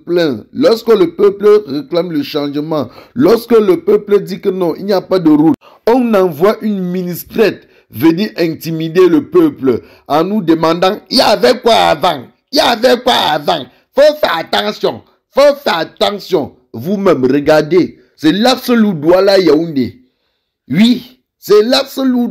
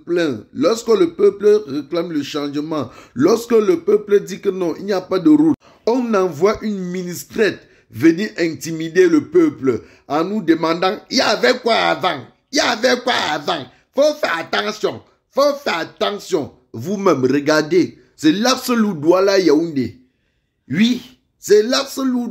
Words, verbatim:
plaint, lorsque le peuple réclame le changement, lorsque le peuple dit que non, il n'y a pas de route, on envoie une ministrette venir intimider le peuple en nous demandant, il y avait quoi avant? Il y avait quoi avant? Faut faire attention, faut faire attention. Vous-même, regardez, c'est l'absolu Douala Yaoundé. Oui, c'est l'absolu